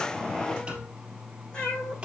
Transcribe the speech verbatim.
(no speech)